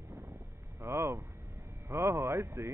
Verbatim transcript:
Oh, oh, I see.